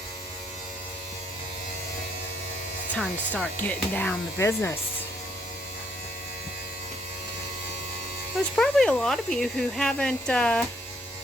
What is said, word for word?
It's time to start getting down to business. There's probably a lot of you who haven't uh,